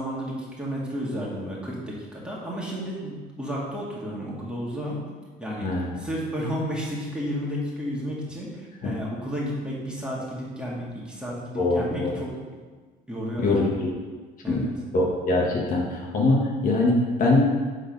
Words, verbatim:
zamanlar iki kilometre yüzerdim böyle kırk dakikada. Ama şimdi uzakta oturuyorum, okula uzağım. Yani evet. Sırf böyle on beş dakika yirmi dakika yüzmek için e, okula gitmek, bir saat gidip gelmek, iki saat gidip o, gelmek çok yoruyor. Yorucu. Evet. Yok gerçekten. Ama yani ben